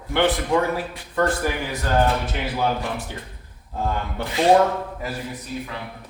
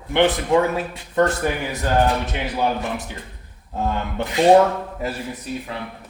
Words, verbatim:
Most importantly, first thing is uh, we changed a lot of the bump steer. Um, before, as you can see from